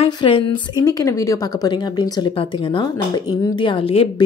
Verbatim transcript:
Hi friends, இன்னைக்கு என்ன video பார்க்க போறீங்க அப்படினு சொல்லி பாத்தீங்கன்னா நம்ம இந்தியாலயே